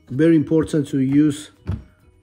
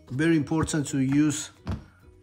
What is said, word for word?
Very important to use